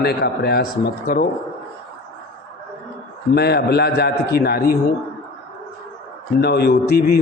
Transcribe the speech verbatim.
का प्रयास मत करो। मैं अबला जाति की नारी हूँ, नवयुवती भी